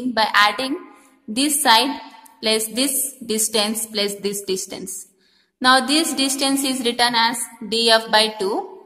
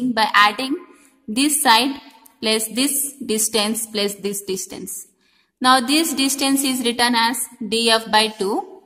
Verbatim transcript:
by adding this side plus this distance plus this distance. Now this distance is written as df by two.